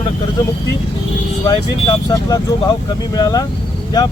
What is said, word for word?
कर्जमुक्ती, सोयाबीन कापसातला जो भाव कमी मिळाला